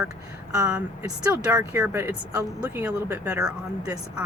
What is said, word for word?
Um, it's still dark here, but it's uh, looking a little bit better on this eye.